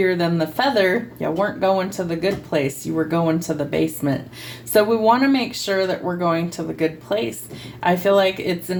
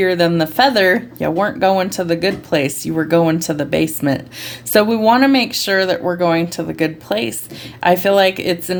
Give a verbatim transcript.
than the feather, you weren't going to the good place, you were going to the basement. So we want to make sure that we're going to the good place. I feel like it's